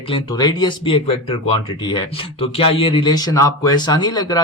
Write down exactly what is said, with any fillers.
लें तो रेडियस भी एक वेक्टर क्वांटिटी है। तो क्या ये रिलेशन आपको ऐसा नहीं लग रहा